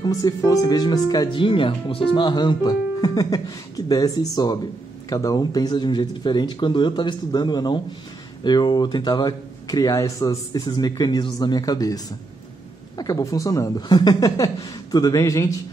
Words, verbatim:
como se fosse, em vez de uma escadinha, como se fosse uma rampa que desce e sobe. Cada um pensa de um jeito diferente. Quando eu estava estudando o Anon, eu tentava criar essas, esses mecanismos na minha cabeça. Acabou funcionando. Tudo bem, gente?